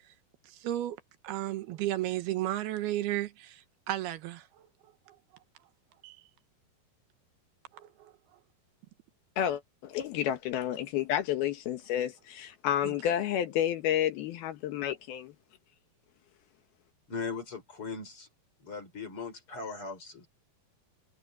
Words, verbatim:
To um, the amazing moderator, Allegra. Oh, thank you, Doctor Nella, and congratulations, sis. Um, go ahead, David. You have the mic, King. Hey, what's up, Queens? Glad to be amongst powerhouses.